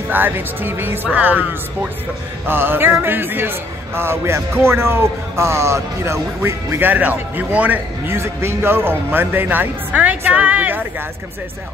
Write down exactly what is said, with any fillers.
five inch T Vs wow. for all of you sports uh, enthusiasts. Uh, we have corno, uh, you know, we, we, we got it all. You want it? Music bingo on Monday nights. All right, guys. So we got it, guys. Come say us out.